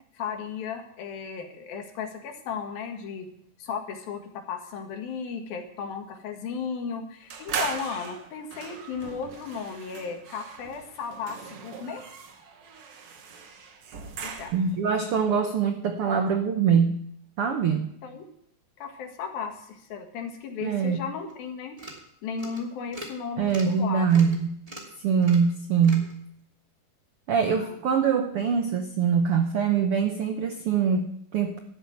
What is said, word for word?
faria é, essa, com essa questão, né, de só a pessoa que está passando ali, quer tomar um cafezinho. Então, Ana, pensei aqui no outro nome, é Café Savassi Gourmet? Eu acho que eu não gosto muito da palavra gourmet, sabe? Então, Café Savassi, temos que ver é. se já não tem, né, nenhum com esse nome. É verdade, sim, sim. É, eu, quando eu penso assim no café, me vem sempre assim, tem